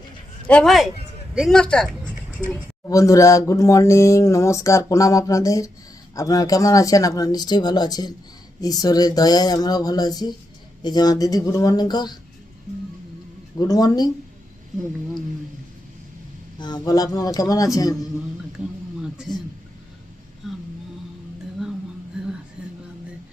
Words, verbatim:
এ ভাই ring master. বন্ধুরা good morning, নমস্কার, প্রণাম আপনাদের। আপনারা কেমন আছেন? আপনারা নিশ্চয়ই ভালো আছেন, ঈশ্বরের দয়ায় আমরাও ভালো আছি। এই যে আমার দিদি গুড মর্নিং কর। Good morning. Good morning. হ্যাঁ বলো, আপনারা কেমন আছেন? কেমন আছেন?